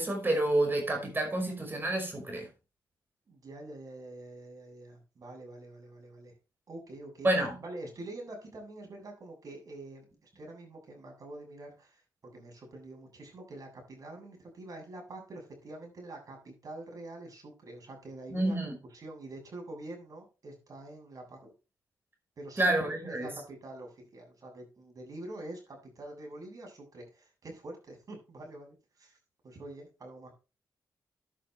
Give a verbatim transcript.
eso, pero de capital constitucional es Sucre. Ya, ya, ya, ya, ya, ya, ya, ya. Vale, vale, vale, vale, vale. Ok, ok. Bueno, Vale, estoy leyendo aquí también, es verdad, como que eh, estoy ahora mismo que me acabo de mirar, porque me ha sorprendido muchísimo, que la capital administrativa es La Paz, pero efectivamente la capital real es Sucre, o sea que de ahí viene la ujú, confusión, y de hecho el gobierno está en La Paz, pero claro, Sucre eso es la es. capital oficial, o sea que de libro es capital de Bolivia, Sucre. Qué fuerte. Vale, vale. Pues oye, algo más.